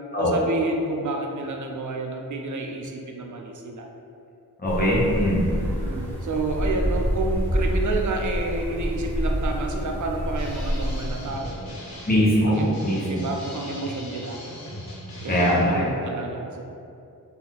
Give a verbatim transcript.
Oo. Sasabihin kung bakit nila nagawa yun at 'di nila iisipin na mali sila. Okey, mm. So ayun 'no, kung kriminal nga, eh, iniisip nilang tama sila, paano pa kaya mga normal na tao? Mismo, Ang em 'di mismo. ba, kung ang emosyon nila, Kaya eh, nga, eh. nandun talaga.